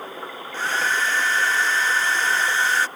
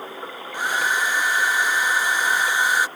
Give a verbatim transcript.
(no speech)